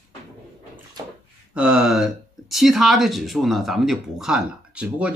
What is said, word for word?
呃，其他的指数呢，咱们就不看了，只不过